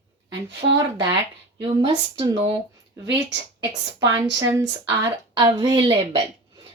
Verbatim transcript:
And for that, you must know which expansions are available.